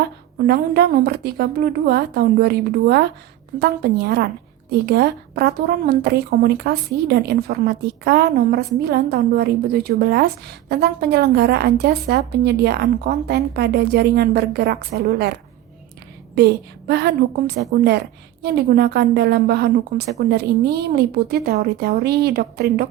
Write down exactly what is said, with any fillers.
Undang-Undang Nomor tiga puluh dua Tahun dua ribu dua tentang penyiaran. tiga. Peraturan Menteri Komunikasi dan Informatika Nomor sembilan Tahun dua ribu tujuh belas tentang penyelenggaraan jasa penyediaan konten pada jaringan bergerak seluler. B. Bahan hukum sekunder. Yang digunakan dalam bahan hukum sekunder ini meliputi teori-teori, doktrin-doktrin